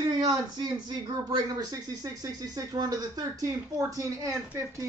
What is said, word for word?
Continuing on, C N C group break number sixty-six sixty-six, we're on to the thirteen, fourteen, and fifteen.